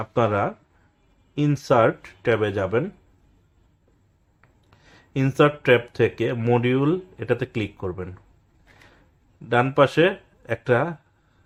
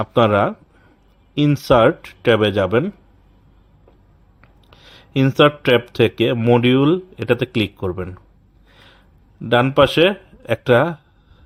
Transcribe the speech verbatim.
আপনারা ইনসার্ট ট্যাবে যাবেন। ইনসার্ট ট্যাব থেকে মডিউল এটাতে ক্লিক করবেন। ডান পাশে একটা